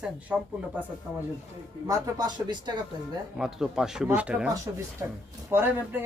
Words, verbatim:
সম্পূর্ণ পাঁচ হাত নামাজ মাত্র পাঁচশো বিশ টাকা প্রাইস ভাই, মাত্র পাঁচশো বিশ টাকা, পাঁচশো বিশ টাকা পরে